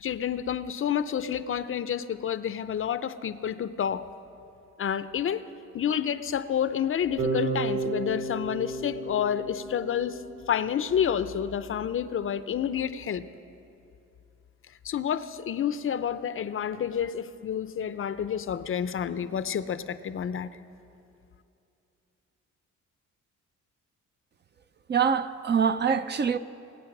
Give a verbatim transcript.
Children become so much socially confident just because they have a lot of people to talk. And even you will get support in very difficult times, whether someone is sick or struggles financially also, the family provide immediate help. So what's you say about the advantages, if you say advantages of joint family, what's your perspective on that? Yeah, uh, I actually